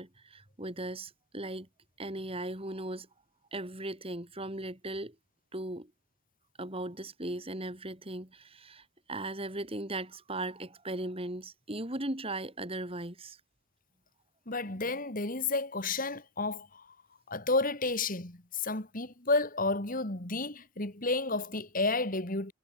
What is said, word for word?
with us, like an A I who knows everything from little to about the space and everything, as everything that spark experiments you wouldn't try otherwise. But then there is a question of authorization. Some people argue the replaying of the A I debut